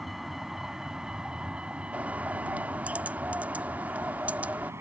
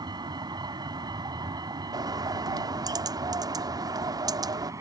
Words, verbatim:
(no speech)